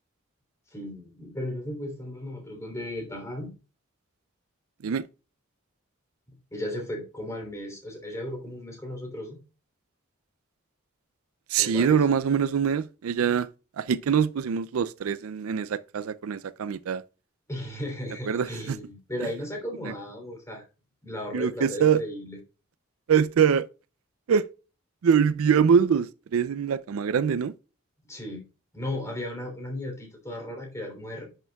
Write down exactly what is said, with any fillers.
Sí, pero ella se fue estando nosotros donde Tajal. Dime. Ella se fue como al mes, o sea, ella duró como un mes con nosotros, ¿no? O Sí, duró varios. más o menos un mes. Ella, ahí que nos pusimos los tres en, en esa casa con esa camita. ¿Te acuerdas? Pero ahí nos Me ac- acomodábamos, o sea, el ahorro de Creo que plata era esa increíble. hasta eh, dormíamos los tres en la cama grande, ¿no? Sí. No, había una, una mierdita toda rara que era como de